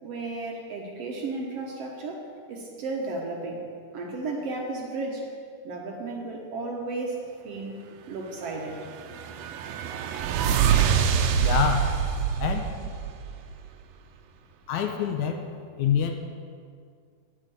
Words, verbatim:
where education infrastructure is still developing. Until that gap is bridged, development will always feel lopsided. Yeah, and I feel that Indian